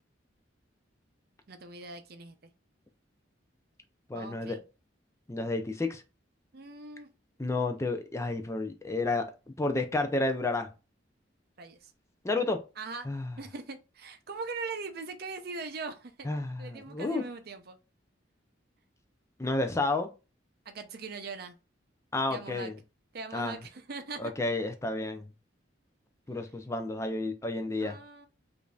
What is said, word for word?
No tengo idea de quién es este. Pues okay. no, es de, no es de ochenta y seis. Mm. No te... Ay, por, era, por descarte era de Durará. Rayos. Naruto. Ajá. Ah. ¿Cómo que no le di? Pensé que había sido yo. Ah. Le dimos casi uh. al mismo tiempo. No es de Sao. Akatsuki no Yona. Ah, ok. Te amo, ah, Mac. Ok, está bien. Puros juzbandos hay hoy, hoy en día. Ah.